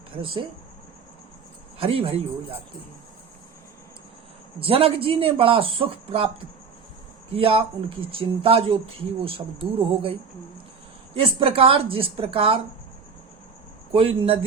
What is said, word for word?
फिर से हरी भरी हो जाती है। जनक जी ने बड़ा सुख प्राप्त किया, उनकी चिंता जो थी वो सब दूर हो गई। इस प्रकार जिस प्रकार कोई नदी